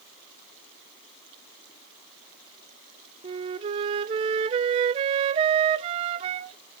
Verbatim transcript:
(no speech)